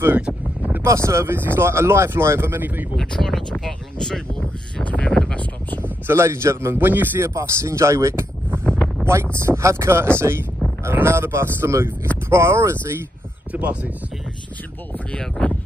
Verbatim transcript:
food. The bus service is like a lifeline for many people. And try not to park along the seawall because it's interfering with the bus stops. So ladies and gentlemen, when you see a bus in Jaywick, wait, have courtesy and allow the bus to move. It's priority to buses. It's, it's important for the elderly.